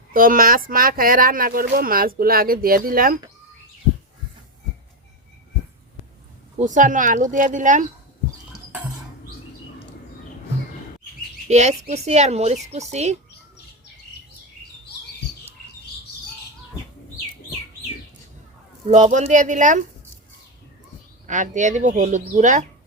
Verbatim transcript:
তো মাছ মা খায় রান্না করবো, মাছগুলো আগে দিয়ে দিলাম, কুচানো আলু দিয়ে দিলাম, পেঁয়াজ কুচি আর মরিচ কুচি, লবণ দিয়ে দিলাম, আর দিয়ে দিব হলুদ গুঁড়া।